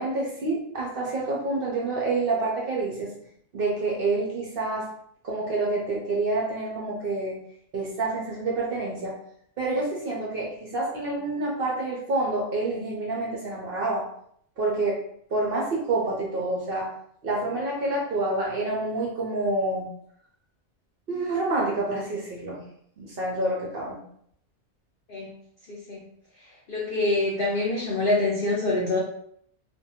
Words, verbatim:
Realmente sí, hasta cierto punto entiendo el- la parte que dices de que él quizás como que lo que te quería era tener como que esa sensación de pertenencia, pero yo sí siento que quizás en alguna parte en el fondo él genuinamente se enamoraba, porque por más psicópata y todo, o sea, la forma en la que él actuaba era muy como mm, romántica, por así decirlo, o sea, dentro de lo que cabe. Sí, sí, sí. Lo que también me llamó la atención, sobre todo